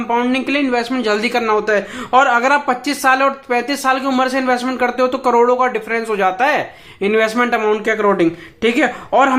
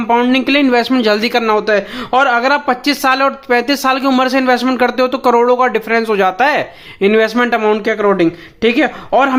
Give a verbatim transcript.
Compounding के लिए investment जल्दी करना होता है। और अगर आप पच्चीस साल और पैंतीस साल की उम्र से इन्वेस्टमेंट करते हो तो करोड़ों का डिफरेंस हो जाता है इन्वेस्टमेंट अमाउंट के अकॉर्डिंग, ठीक है। और